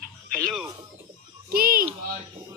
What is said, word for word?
hello কি